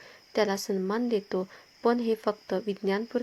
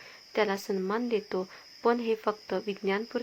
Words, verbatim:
त्याला सन्मान देतो, पण हे फक्त विज्ञानपुरते